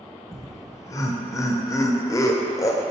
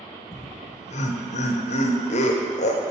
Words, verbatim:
(no speech)